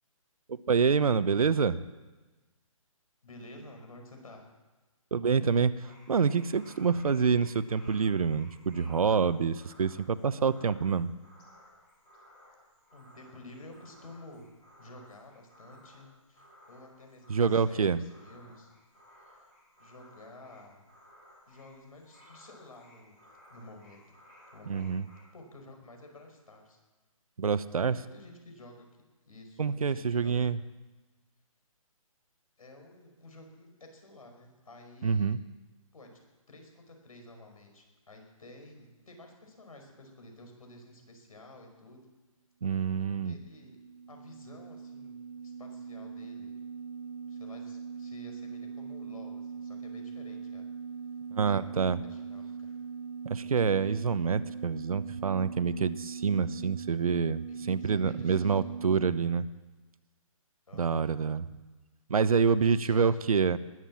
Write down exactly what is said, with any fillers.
Opa, e aí, mano, beleza? Beleza, mano? Como é que você tá? Tô bem também. Mano, o que que você costuma fazer aí no seu tempo livre, mano? Tipo, de hobby, essas coisas assim, pra passar o tempo mesmo. No tempo livre eu costumo jogar bastante, ou até mesmo ver Jogar o quê? séries, filmes, jogar jogos mais de de celular no, no momento. Como, Uhum. pô, o que eu jogo mais é Brawl Stars. Brawl Tem Stars? muita gente que joga aqui. Isso, Como que é esse joguinho aí? é um, um joguinho, é de celular, né? Aí, Uhum. pô, é de três contra três normalmente. Aí tem, tem vários personagens que você pode escolher, tem os poderzinhos especial e tudo. Hum. Ele, a visão, assim, espacial dele, sei lá, se se assemelha como o LoL, assim, só que é bem diferente a, Ah, a, tá. a dinâmica. Acho que é isométrica a visão que fala, né? Que é meio que é de cima, assim, você vê Isso, sempre você na vê de mesma cima. altura ali, né? Da Aham. hora, da hora. Mas aí o objetivo é o quê?